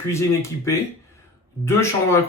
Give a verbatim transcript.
cuisine équipée, deux chambres à